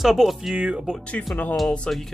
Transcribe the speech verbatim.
So I bought a few. I bought two for Nahal so he can